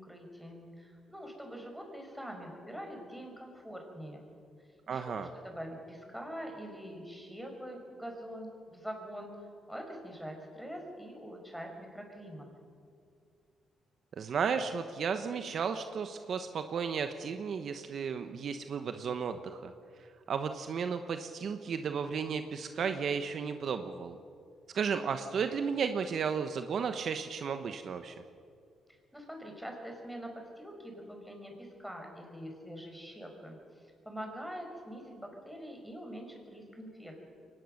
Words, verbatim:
укрытие. Ну, чтобы животные сами выбирали, где им комфортнее. Еще Ага. можно добавить песка или щепы в газон, в загон. А это снижает стресс и улучшает микроклимат. Знаешь, вот я замечал, что скот спокойнее и активнее, если есть выбор зон отдыха. А вот смену подстилки и добавление песка я еще не пробовал. Скажем, а стоит ли менять материалы в загонах чаще, чем обычно вообще? Ну смотри, частая смена подстилки и добавление песка или свежей щепы помогает снизить бактерии и уменьшить риск инфекций.